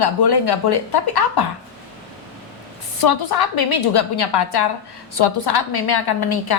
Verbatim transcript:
nggak boleh, nggak boleh. Tapi apa? Suatu saat Meme juga punya pacar, suatu saat Meme akan menikah.